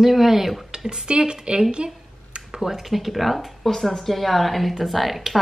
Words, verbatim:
Nu har jag gjort ett stekt ägg på ett knäckebröd. Och sen ska jag göra en liten så här